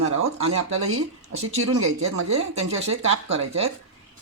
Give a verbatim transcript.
आहोत आणि आपल्याला ही अशी चिरून घ्यायची आहेत, म्हणजे त्यांचे असे काप करायचे आहेत.